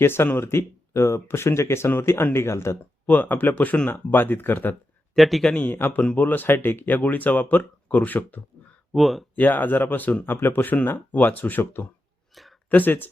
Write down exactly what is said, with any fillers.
केसांवरती पशूंच्या केसांवरती अंडी घालतात व आपल्या पशूंना बाधित करतात, त्या ठिकाणी आपण बोलस हायटेक या गोळीचा वापर करू शकतो व या आजारापासून आपल्या पशूंना वाचवू शकतो. तसेच